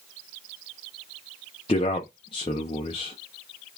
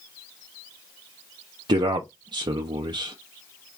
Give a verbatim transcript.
"Get out," said a voice.